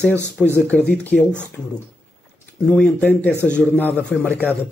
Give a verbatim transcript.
sucesso, pois acredito que é o futuro. No entanto, essa jornada foi marcada